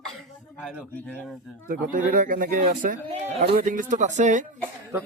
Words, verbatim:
গোটেইবিলাক এনেকে আছে আৰু ৱেটিং লিষ্টত আছে।